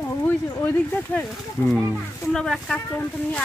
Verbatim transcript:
ওই যে ওই দিক দিয়ে তোমরা এক কাজ করুন, তুমি